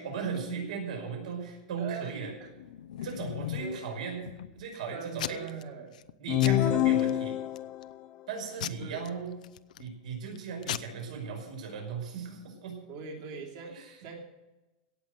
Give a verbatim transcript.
我们很随便的，我们都都可以。这种我最讨厌，最讨厌这种。哎，你讲这个没有问题，但是你要，你你就既然你讲的说你要负责任哦。对对，像像